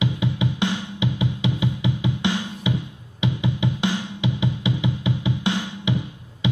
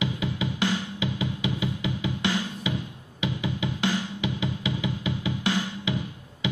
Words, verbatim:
(no speech)